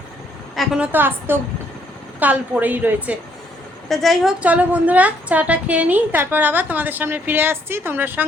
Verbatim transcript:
এখনও তো আজ তো কাল পড়েই রয়েছে। তো যাই হোক, চলো বন্ধুরা চাটা খেয়ে নিই, তারপর আবার তোমাদের সামনে ফিরে আসছি। তোমরা